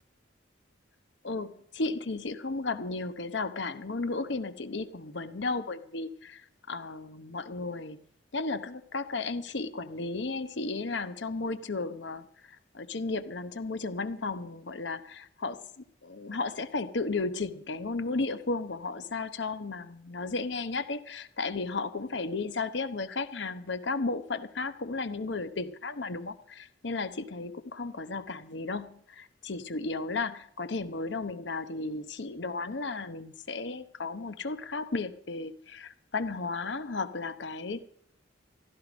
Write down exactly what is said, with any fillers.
Ừ, chị thì chị không gặp nhiều cái rào cản ngôn ngữ khi mà chị đi phỏng vấn đâu, bởi vì ờ, mọi người, nhất là các các cái anh chị quản lý, anh chị ấy làm trong môi trường ờ, ờ, chuyên nghiệp, làm trong môi trường văn phòng, gọi là họ s- họ sẽ phải tự điều chỉnh cái ngôn ngữ địa phương của họ sao cho mà nó dễ nghe nhất ấy, tại vì họ cũng phải đi giao tiếp với khách hàng, với các bộ phận khác, cũng là những người ở tỉnh khác mà, đúng không? Nên là chị thấy cũng không có rào cản gì đâu. Chỉ chủ yếu là có thể mới đầu mình vào thì chị đoán là mình sẽ có một chút khác biệt về văn hóa, hoặc là cái